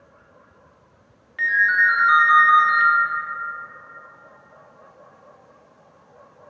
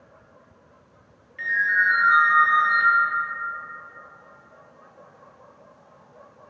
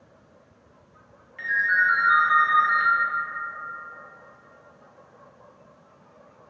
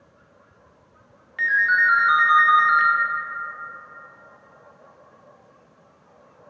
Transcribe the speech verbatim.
(no speech)